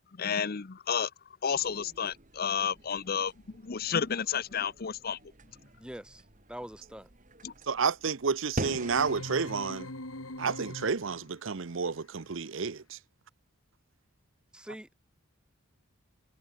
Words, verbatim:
and uh, also the stunt uh, on the what should have been a touchdown forced fumble. Yes, that was a stunt. So I think what you're seeing now with Trayvon, I think Trayvon's becoming more of a complete edge. See,